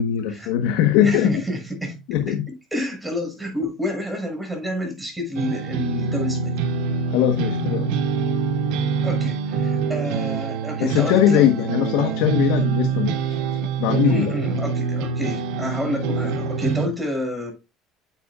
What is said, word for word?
خلاص واحنا واحنا واحنا بنعمل تشكيله الدوري الاسباني. خلاص ماشي خلاص اوكي آه، اوكي بس تشافي زي يعني انا بصراحه تشافي بيلعب بيستون معقول. اوكي اوكي هقول لك اوكي انت قلت